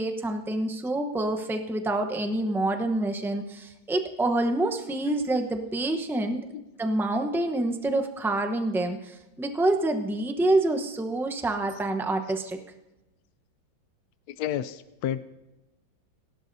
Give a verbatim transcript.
create something so perfect without any modern machine. It almost feels like the patient, the mountain instead of carving them, because the details are so sharp and artistic. Yes, pet